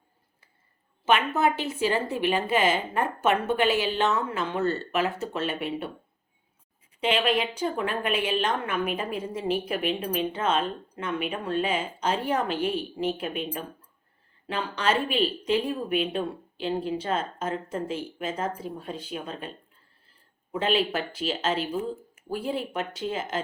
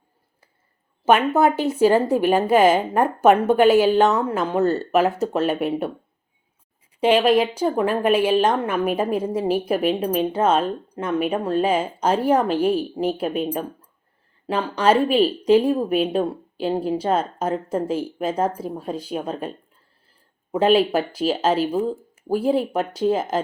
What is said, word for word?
பண்பாட்டில் சிறந்து விளங்க நற்பண்புகளையெல்லாம் நம்முள் வளர்த்து கொள்ள வேண்டும். தேவையற்ற குணங்களையெல்லாம் நம்மிடம் இருந்து நீக்க வேண்டும் என்றால் நம்மிடம் உள்ள அறியாமையை நீக்க வேண்டும். நம் அறிவில் தெளிவு வேண்டும் என்கின்றார் அருட்தந்தை வேதாத்ரி மகரிஷி அவர்கள். உடலை பற்றிய அறிவு, உயிரை பற்றிய அறிவு